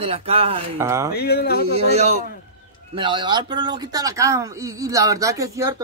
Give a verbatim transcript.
de la caja y, y, y yo me la voy a llevar, pero le voy a quitar la caja y, y la verdad que es cierto.